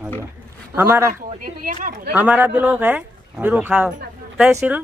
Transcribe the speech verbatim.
हमारा हमारा ब्लॉक है बिरू खाल तहसील